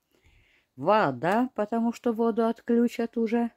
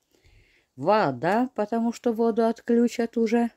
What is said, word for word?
Вода, потому что воду отключат уже.